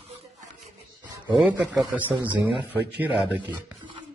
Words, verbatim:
Outra proteçãozinha foi tirada aqui.